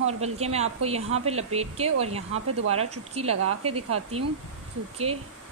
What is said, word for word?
और बल्कि मैं आपको यहाँ पे लपेट के और यहाँ पे दोबारा चुटकी लगा के दिखाती हूँ, क्योंकि